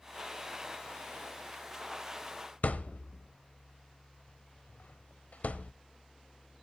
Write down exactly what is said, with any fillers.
(no speech)